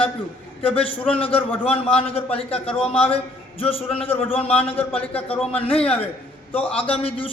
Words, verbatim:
આપ્યું કે ભાઈ સુરેન્દ્રનગર વઢવાણ મહાનગરપાલિકા કરવામાં આવે। જો સુરેન્દ્રનગર વઢવાણ મહાનગરપાલિકા કરવામાં નહીં આવે તો આગામી દિવસ